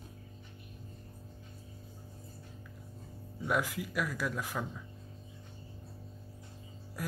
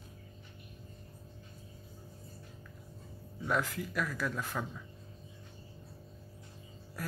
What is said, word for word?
La fille, elle regarde la femme.